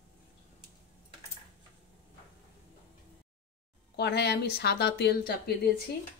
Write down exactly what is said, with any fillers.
কড়াই আমি সাদা তেল চাপিয়ে দিয়েছি।